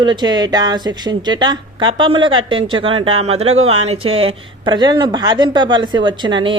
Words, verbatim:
చేయట, శిక్షించుట, కప్పములు కట్టించుకొనుట మొదలగు వానిచే ప్రజలను బాధింపవలసి వచ్చునని